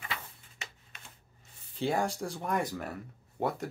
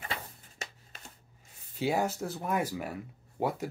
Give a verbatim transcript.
He asked his wise men what the